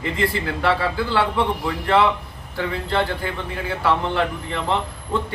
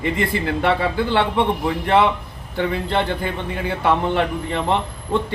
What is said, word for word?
ਇਹਦੀ ਅਸੀਂ ਨਿੰਦਾ ਕਰਦੇ। ਤਾਂ ਲਗਭਗ ਬਵੰਜਾ ਤਰਵੰਜਾ ਜਥੇਬੰਦੀਆਂ ਜਿਹੜੀਆਂ ਤਾਮਿਲਨਾਡੂ ਦੀਆਂ ਵਾ ਉਹ